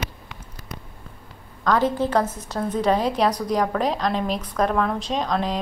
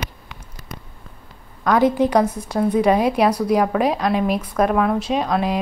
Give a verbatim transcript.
આ રીતની કન્સિસ્ટન્સી રહે ત્યાં સુધી આપણે આને મિક્સ કરવાનું છે અને